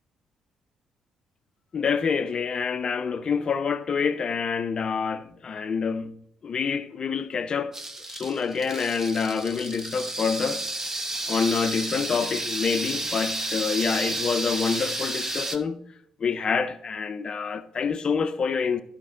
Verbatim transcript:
Definitely, and I'm looking forward to it. And uh, and um, we we will catch up soon again, and uh, we will discuss further on a different topic maybe. But uh, yeah, it was a wonderful discussion we had, and uh, thank you so much for your in.